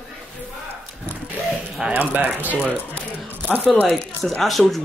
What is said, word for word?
Alright, I'm back. So I feel like since I showed you